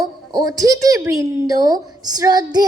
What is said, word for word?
অতিথিবৃন্দ, শ্রদ্ধেয়